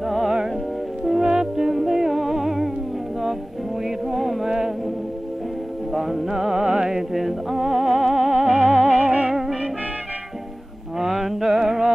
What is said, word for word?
Stars wrapped in the arms of sweet romance, the night is ours. Under